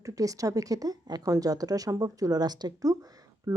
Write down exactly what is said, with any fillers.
একটু টেস্ট হবে খেতে। এখন যতটা সম্ভব চুলার আঁচটা একটু